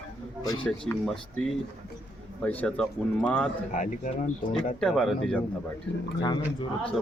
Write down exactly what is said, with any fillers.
पैशाची मस्ती, पैशाचा उन्माद, एकट्या भारतीय जनता पार्टी